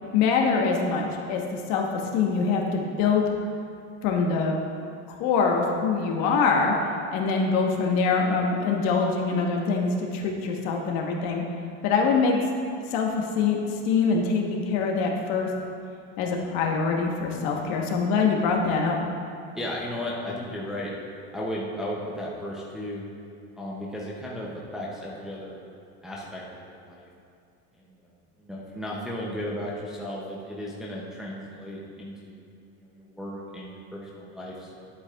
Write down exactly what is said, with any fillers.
matter as much as the self-esteem. You have to build from the core of who you are, and then go from there, um, indulging in other things to treat yourself and everything. But I would make self-esteem and taking care of that first as a priority for self-care. So I'm glad you brought that up. Yeah, you know what? I think you're right. I would I would put that first too, um, because it kind of affects every other aspect of your life. And, you know, if you're not feeling good about yourself, it, it is going to translate into your work and your personal life. So